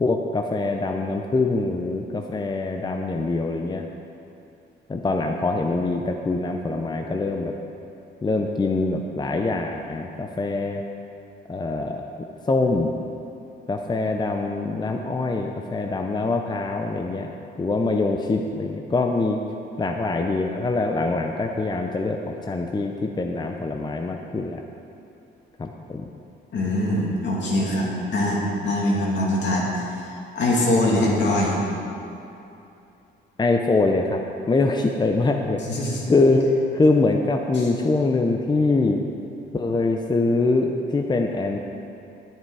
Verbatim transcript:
พวกกาแฟดำน้ำผึ้งหรือกาแฟดำอย่างเดียวอะไรเงี้ยแต่ตอนหลังพอเห็นมันมีตระกูลน้ำผลไม้ก็เริ่มแบบเริ่มกินแบบหลายอย่างกาแฟเอ่อส้มกาแฟดำน้ำอ้อยกาแฟดำน้ำมะพร้าวอะไรเงี้ยหรือว่ามายงชิดอะไรเงี้ยก็มีหลากหลายดีแล้วก็หลังๆก็พยายามจะเลือกออปชันที่ที่เป็นน้ำผลไม้มากขึ้นแหละครับผมอืมโอเคครับอ่าน่ามีคำถามสุดท้าย iPhone หรือ Android iPhone เลยครับไม่ต้องคิดอะไรมากเลยคือคือเหมือนกับมีช่วงหนึ่งที่เคยซื้อที่เป็นแอน